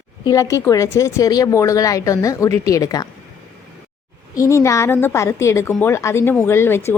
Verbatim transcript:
ഇളക്കി കുഴച്ച് ചെറിയ ബോളുകളായിട്ടൊന്ന് ഉരുട്ടിയെടുക്കാം. ഇനി ഞാനൊന്ന് പരത്തിയെടുക്കുമ്പോൾ അതിൻ്റെ മുകളിൽ വെച്ച്